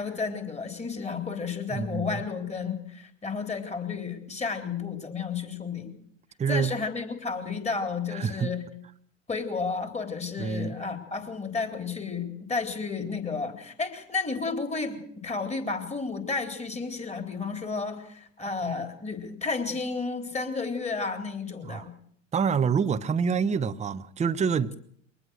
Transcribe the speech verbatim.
在那个新西兰或者是在国外落根，然后再考虑下一步怎么样去处理。暂时还没有考虑到就是回国，或者是啊把父母带回去带去那个，哎，那你会不会考虑把父母带去新西兰，比方说呃旅探亲三个月啊那一种的？当然了，如果他们愿意的话嘛，就是这个